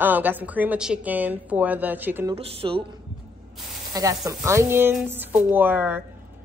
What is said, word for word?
Um, got some cream of chicken for the chicken noodle soup. I got some onions for